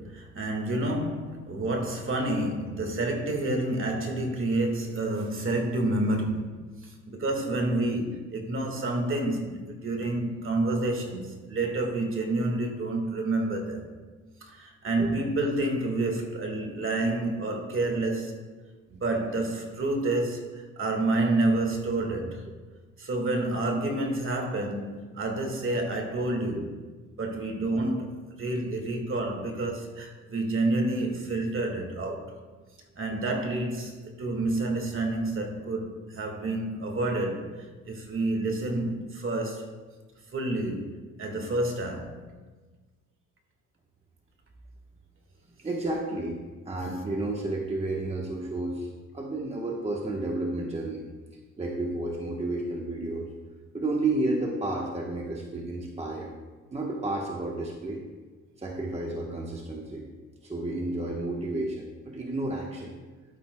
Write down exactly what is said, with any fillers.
And you know what's funny? The selective hearing actually creates a selective memory. Because when we ignore some things during conversations, later we genuinely don't remember them. And people think we're lying or careless, but the f- truth is our mind never stored it. So when arguments happen, others say, I told you, but we don't really recall because we genuinely filtered it out. And that leads to misunderstandings that could have been avoided if we listened first fully at the first time. Exactly. And you know, selective hearing also shows up in our personal development journey. Like we watch motivational videos, but only hear the parts that make us feel inspired, not the parts about display, sacrifice, or consistency. So we enjoy motivation, but ignore action.